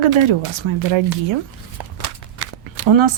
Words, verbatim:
Благодарю вас, мои дорогие. У нас